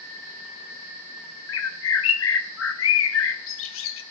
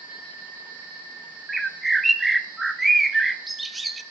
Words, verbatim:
(no speech)